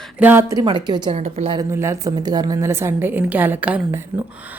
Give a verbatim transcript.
രാത്രി മടക്കി വെച്ചാണ് പിള്ളേരൊന്നും ഇല്ലാത്ത സമയത്ത്. കാരണം ഇന്നലെ സൺഡേ എനിക്ക് അലക്കാനുണ്ടായിരുന്നു.